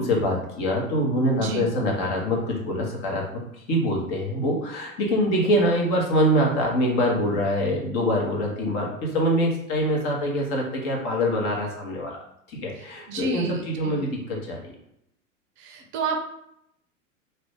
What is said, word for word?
से बात किया तो उन्होंने ना तो जी। ऐसा नकारात्मक कुछ बोला, सकारात्मक ही बोलते हैं वो। लेकिन देखिए ना एक बार समझ में आता है, आदमी एक बार बोल रहा है, दो बार बोल रहा है, तीन बार, फिर समझ में एक टाइम ऐसा आता है कि ऐसा लगता है कि यार पागल बना रहा है सामने वाला, ठीक है? तो इन सब जी, चीज़ों जी। में भी दिक्कत जा रही है। तो आप